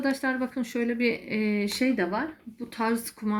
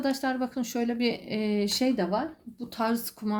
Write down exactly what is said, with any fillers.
Arkadaşlar bakın şöyle bir şey de var. Bu tarz kumaş